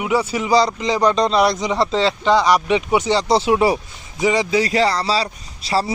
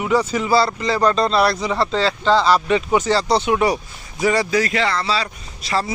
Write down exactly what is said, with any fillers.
দুটো silver play button আর একজনের হাতে একটা আপডেট করছি এত ছোট যেটা দেখে আমার সামনে